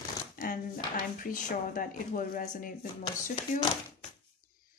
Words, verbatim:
and I'm pretty sure that it will resonate with most of you.